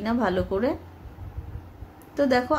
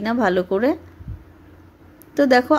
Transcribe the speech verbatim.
না ভালো করে। তো দেখো